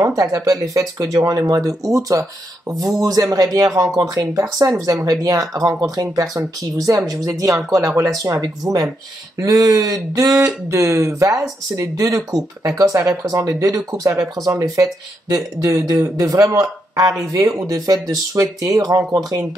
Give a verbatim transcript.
Ça peut être le fait que durant le mois de août, vous aimeriez bien rencontrer une personne, vous aimeriez bien rencontrer une personne qui vous aime. Je vous ai dit encore la relation avec vous-même. Le deux de vase, c'est les deux de coupe, d'accord? Ça représente les deux de coupe, ça représente le fait de, de, de, de vraiment arriver ou de fait de souhaiter rencontrer une personne